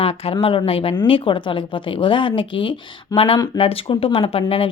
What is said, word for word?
ఆ కర్మలు ఉన్న ఇవన్నీ కూడా తొలగిపోతాయి. ఉదాహరణకి మనం నడుచుకుంటూ మన పనులను